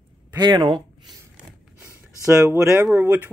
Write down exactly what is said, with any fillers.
panel. So whatever, which